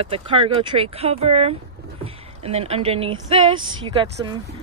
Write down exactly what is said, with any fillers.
The cargo tray cover, and then underneath this you got some